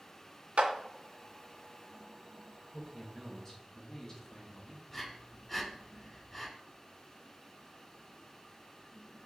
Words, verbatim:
Okay, note, I need to find money.